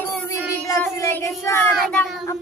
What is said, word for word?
സ്വാഗതം.